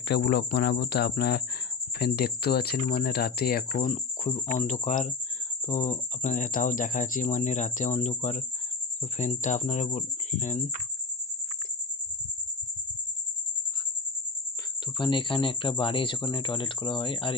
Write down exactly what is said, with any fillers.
একটা ব্লগ বানাবো। তো আপনারা ফ্রেন্ড দেখতে পাচ্ছেন মানে রাতে এখন খুব অন্ধকার, তো আপনারা তাও দেখাচ্ছি মানে রাতে অন্ধকার। তো ফ্রেন্ডটা আপনারা বললেন তো ফ্রেন্ড এখানে একটা বাড়ি আছে, ওখানে টয়লেট করা হয়। আর